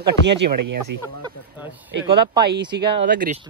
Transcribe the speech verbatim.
ਇਕੱਠੀਆਂ ਚਿਮੜ ਗਈਆਂ ਸੀ। ਇੱਕ ਉਹਦਾ ਭਾਈ ਸੀਗਾ, ਉਹਦਾ ਗ੍ਰਿਸ਼ਟ